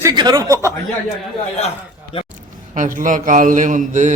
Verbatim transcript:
ஆக்சுவலா காலையிலே வந்து